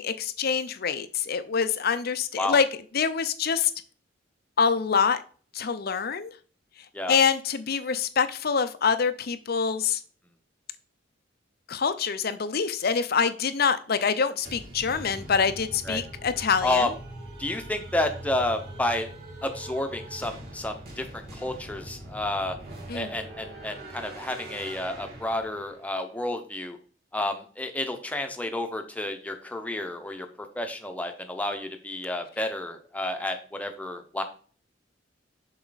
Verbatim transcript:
exchange rates, it was understa Wow. like, there was just a lot to learn Yeah. and to be respectful of other people's Mm. cultures and beliefs, and if I did not like, I don't speak German, but I did Right. speak Italian. Um, do you think that, uh, by absorbing some some different cultures, uh, a Mm. and and and kind of having a, uh, a broader, uh, worldview, um, it it'll translate over to your career or your professional life and allow you to be, uh, better, uh, at whatever li